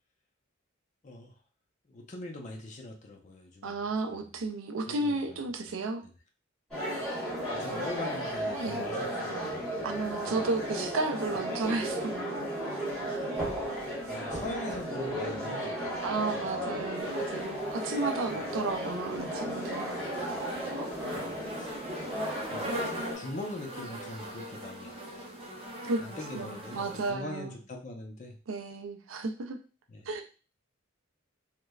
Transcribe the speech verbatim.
어 오트밀도 많이 드시더라고요 요즘에는. 아 오트밀. 오트밀 좀 오트밀이랑 드세요? 네네. 요새 먹어 봤는데 네. 별로 맛없어서. 아 저도 그 식감을 별로 안 좋아해서. 네 서양에서도 많이 하더라고요. 아 맞아요, 맞아요. 아침마다 먹더라고요 친구들. 어 죽 먹는 느낌은 저는 그렇게 많이 안 그쵸. 땡기더라고요. 뭐 건강에는 맞아요. 좋다고 하는데 네. 네.